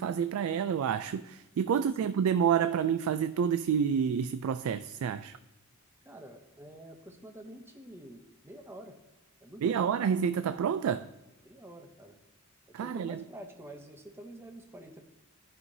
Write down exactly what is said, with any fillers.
fazer para ela, eu acho. E quanto tempo demora para mim fazer todo esse, esse processo, você acha? Cara, é aproximadamente meia hora. É meia bom. hora a receita tá pronta? Meia hora, cara. É cara, ela é mais prática, mas você talvez leve uns quarenta